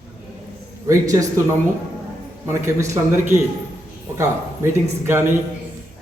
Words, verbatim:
Wait చేస్తున్నాము. మన కెమిస్టులందరికీ ఒక మీటింగ్స్ కానీ